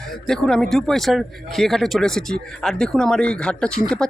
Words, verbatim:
দেখুন আমি দু পয়সার খেয়ে ঘাটে চলে এসেছি, আর দেখুন আমার এই ঘাটটা চিনতে পারছি